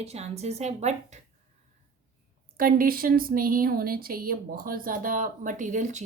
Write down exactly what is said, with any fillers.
chances है, but conditions नहीं होने चाहिए बहुत ज़्यादा मटेरियल